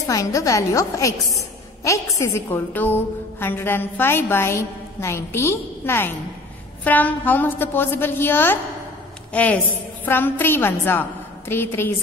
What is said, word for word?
Find the value of x. X is equal to one hundred five by ninety-nine. From how much the possible here? Yes, from three ones are. three threes